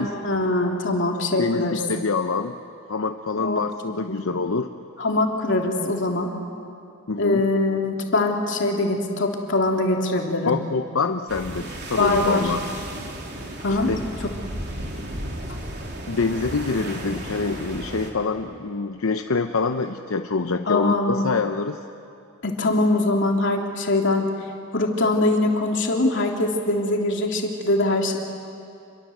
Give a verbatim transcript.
Ha, tamam şey Deniz üstte bir yaparız. alan, hamak falan varsa o da güzel olur. Hamak kurarız o zaman. Hı hı. Ee, ben şey de getir, topuk falan da Top getirebilirim. mop var mı sende? Var Sanırım var. var. Aha, İşte çok denize de gireriz dedik. Hani şey falan, güneş kremi falan da ihtiyaç olacak ya. Onları nasıl Aa, ayarlarız? e, tamam o zaman her şeyden gruptan da yine konuşalım. Herkes denize girecek şekilde de her şey